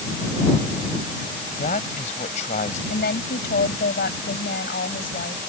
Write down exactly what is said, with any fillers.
That is what drives And then he told the, la- the man all his life.